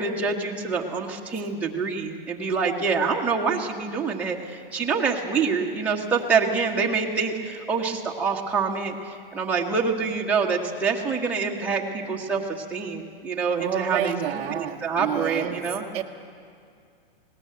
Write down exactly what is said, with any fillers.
to judge you to the umpteenth degree and be like, "Yeah, I don't know why she be doing that. She know that's weird." You know, stuff that again they may think, "Oh, it's just an off comment." And I'm like, little do you know that's definitely going to impact people's self-esteem, you know, into how they see things to operate, you know? Yes.